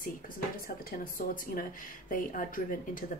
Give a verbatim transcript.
because notice how the Ten of Swords, you know, they are driven into the